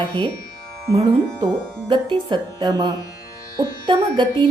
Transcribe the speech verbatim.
आहे, म्हणून तो गतिसत्तम. उत्तम गती